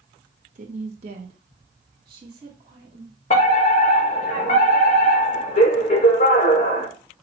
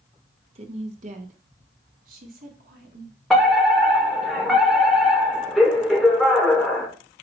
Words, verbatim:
Sydney's dead, she said quietly. This is a fire alarm.